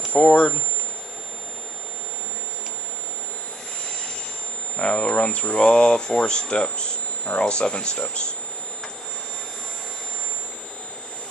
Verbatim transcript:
forward. Now it'll run through all four steps, or all seven steps.